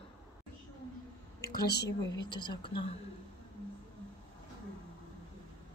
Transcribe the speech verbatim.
Красивый вид из окна.